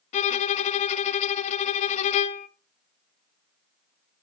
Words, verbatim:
(no speech)